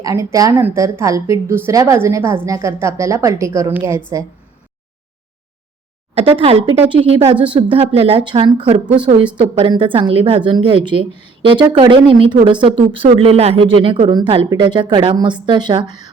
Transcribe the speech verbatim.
आणि त्यानंतर थालपीठ दुसऱ्या बाजूने भाजण्याकरता आपल्याला पलटी करून घ्यायचं आहे। आता थालपीठाची ही बाजू सुद्धा आपल्याला छान खरपूस होईस तोपर्यंत चांगली भाजून घ्यायची। याच्या कडेने मी थोडंसं तूप सोडलेलं आहे जेणेकरून थालपीठाच्या कडा मस्त अशा